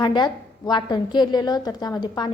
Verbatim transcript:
भांड्यात वाटण केलेलं तर त्यामध्ये पाणी